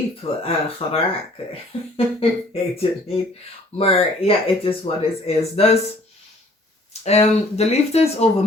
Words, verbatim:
uh, geraken. Ik weet het niet. Maar ja, het is wat het is. Dus um, de liefde is over